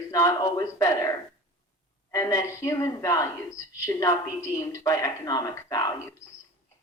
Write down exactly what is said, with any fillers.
is not always better, and that human values should not be deemed by economic values.